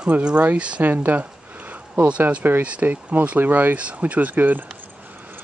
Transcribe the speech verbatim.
was rice and uh, a little Salisbury steak, mostly rice, which was good.